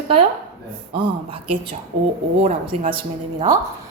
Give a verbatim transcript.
맞을까요? 네. 어, 맞겠죠. 오, 오라고 생각하시면 됩니다.